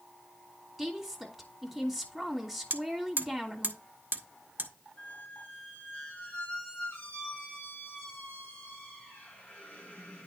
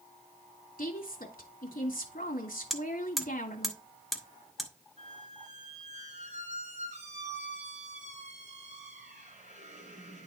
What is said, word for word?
Davy slipped and came sprawling squarely down on the